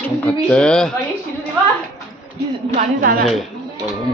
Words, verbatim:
돈까스 많이 사라. 네.